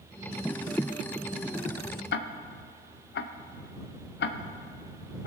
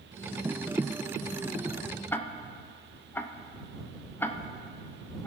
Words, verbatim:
(no speech)